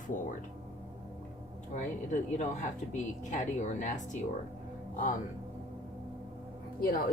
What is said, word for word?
forward, right? It, you don't have to be catty or nasty or, um, you know,